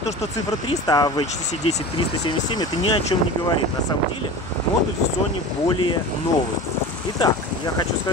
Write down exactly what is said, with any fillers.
То, что цифра триста, а в эйч ти си десять триста семьдесят семь, это ни о чем не говорит. На самом деле модуль Sony более новый. Итак, я хочу сказать,